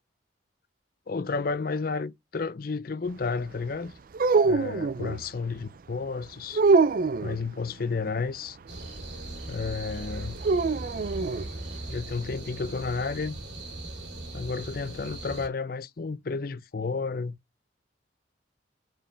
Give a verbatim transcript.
Ou trabalho mais na área tra- de tributário, tá ligado? É, apuração ali de impostos, mais impostos federais. Já tem um tempinho que eu tô na área. Agora eu tô tentando trabalhar mais com empresa de fora.